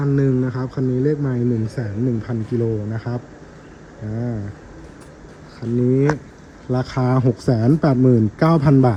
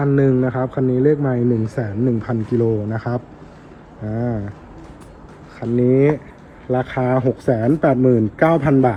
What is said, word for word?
คันหนึ่งนะครับคันนี้เลขไมล์หนึ่งแสนหนึ่งพันกิโลนะครับอ่าคันนี้ราคา หกแสนแปดหมื่นเก้าพัน บาท